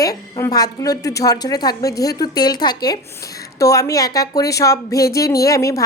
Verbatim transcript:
ভাতগুলো একটু ঝরঝরে থাকবে, যেহেতু তেল থাকে। তো আমি এক এক করে সব ভেজে নিয়ে আমি